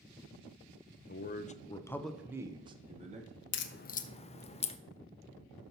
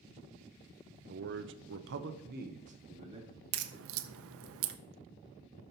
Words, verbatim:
The words "Republic needs" in the next